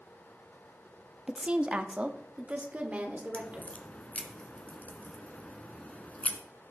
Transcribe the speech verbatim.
It seems, Axel, that this good man is the rector.